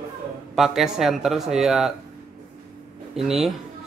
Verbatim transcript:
pakai senter saya ini